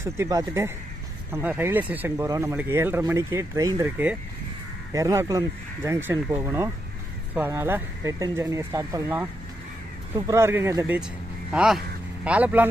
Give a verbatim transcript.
சுற்றி பார்த்துட்டு நம்ம ரயில்வே ஸ்டேஷன் போகிறோம். நம்மளுக்கு ஏழரை மணிக்கு ட்ரெயின் இருக்குது, எர்ணாகுளம் ஜங்ஷன் போகணும். ஸோ அதனால் ரிட்டன் ஜர்னியை ஸ்டார்ட் பண்ணலாம். சூப்பராக இருக்குங்க இந்த பீச். ஆ ஆலப்புழா